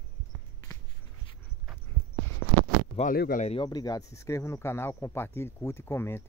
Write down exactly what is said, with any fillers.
Valeu, galera, e obrigado. Se inscreva no canal, compartilhe, curta e comente.